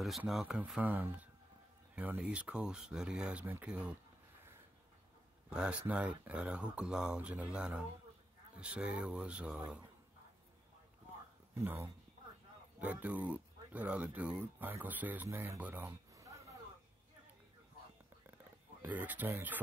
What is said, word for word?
But it's now confirmed here on the East Coast that he has been killed. Last night at a hookah lounge in Atlanta, they say it was, uh, you know, that dude, that other dude, I ain't gonna say his name, but um, they exchanged